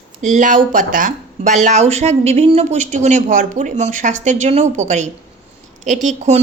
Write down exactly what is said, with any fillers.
লাউ পাতা বা লাউ শাক বিভিন্ন পুষ্টিগুণে ভরপুর এবং স্বাস্থ্যের জন্য উপকারী। এটি খনিজ